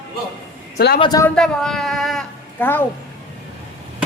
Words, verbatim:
Salamat sa Honda mga kahaw.